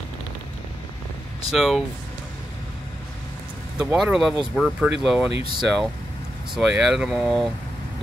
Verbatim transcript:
So the water levels were pretty low on each cell, so I added them all